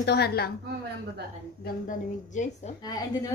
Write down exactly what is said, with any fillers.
Tuhan lang. Oh, walang babaan. Ganda ni Mick Joyce, oh. Ah, andun